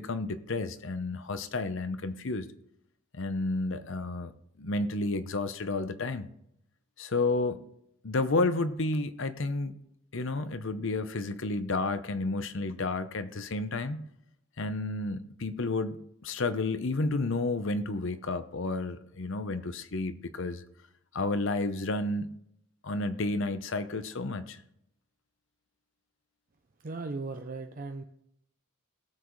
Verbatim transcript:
become depressed and hostile and confused and uh, mentally exhausted all the time. So the world would be, I think, you know, it would be a physically dark and emotionally dark at the same time. And people would struggle even to know when to wake up or, you know, when to sleep because our lives run on a day night cycle so much. Yeah, you are right. And